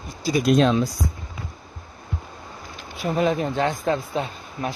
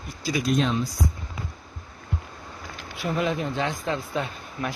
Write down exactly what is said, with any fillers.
ikkida kelganmiz. Sho'mxaladigan jar star star